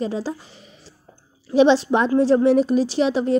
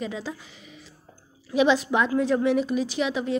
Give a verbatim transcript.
कर रहा था। ये बस बाद में जब मैंने क्लिच किया तब ये